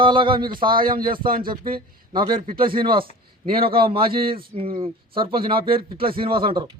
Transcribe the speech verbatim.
అలాగా మీకు సహాయం చేస్తా అని చెప్పి నా పేరు పిట్ల శ్రీనివాస్. నేను ఒక మాజీ సర్పంచ్. నా పేరు పిట్ల శ్రీనివాస్ అంటారు.